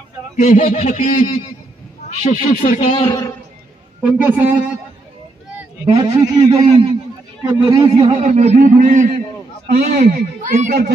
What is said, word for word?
कि हेड खतीब शिक्षक सरकार उनके साथ बातचीत की गई कि मरीज यहाँ पर मौजूद हुए आए इनका